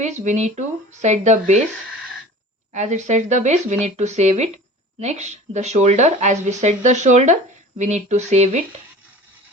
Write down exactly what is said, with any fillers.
is we need to set the base. As it sets the base, we need to save it. Next, the shoulder. As we set the shoulder, we need to save it.